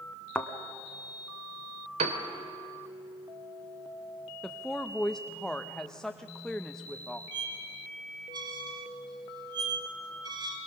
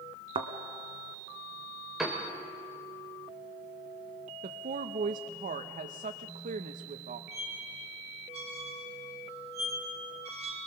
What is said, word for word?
The four-voiced part has such a clearness withal.